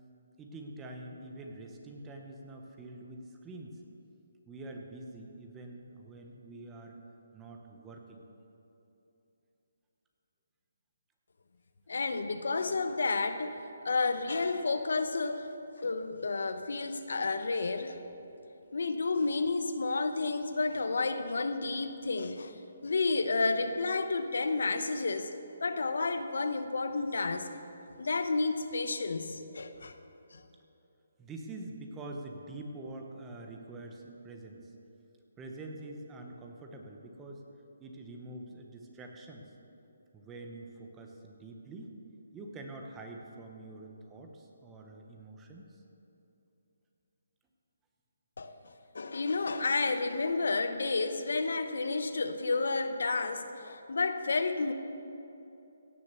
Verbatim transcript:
Eating time, even resting time is now filled with screens. We are busy even when we are not working. And because of that, uh, real focus uh, uh, feels uh, rare. We do many small things but avoid one deep thing. We uh, reply to ten messages but avoid one important task. That needs patience. This is because deep work uh, requires presence. Presence is uncomfortable because it removes distractions. When you focus deeply, you cannot hide from your thoughts or uh, emotions. You know, I remember days when I finished fewer tasks but felt